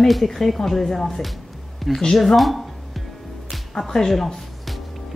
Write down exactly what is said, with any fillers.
été créé quand je les ai lancés. Je vends, après je lance.